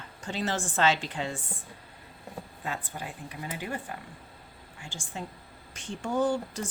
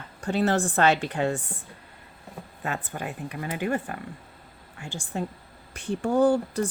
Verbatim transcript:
putting those aside because that's what I think I'm going to do with them. I just think people deserve